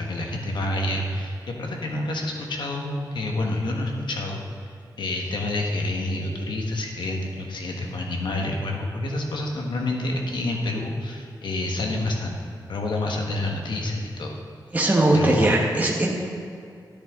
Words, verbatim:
que la gente vaya. Y aparte que nunca has escuchado, que bueno, yo no he escuchado eh, el tema de que hayan ido turistas y que hayan tenido accidentes con animales o algo, porque esas cosas normalmente aquí en Perú eh, salen bastante, revuelven bastante en las noticias y todo. Eso me gustaría. Es, es,